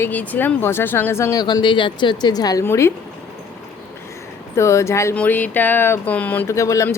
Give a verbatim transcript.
গিয়েছিলাম বসার সঙ্গে সঙ্গে ওখান দিয়ে যাচ্ছে হচ্ছে ঝালমুড়ি। তো ঝালমুড়িটা মন্টুকে বললাম